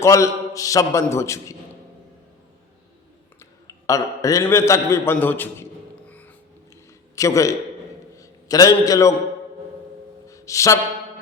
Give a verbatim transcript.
call सब बंद हो चुकी और रेलवे तक भी बंद हो चुकी, क्योंकि क्राइम के लोग सब